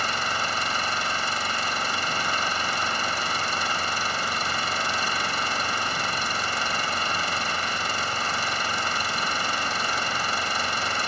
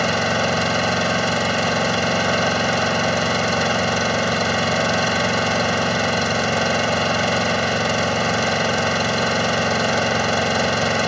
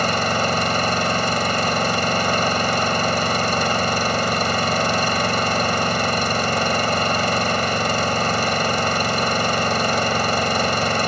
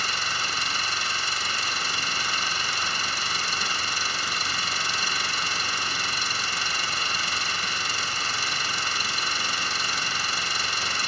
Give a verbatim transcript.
(no speech)